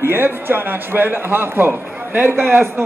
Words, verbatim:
Եվ ճանաչվել հաղթող։ Ներկայացնում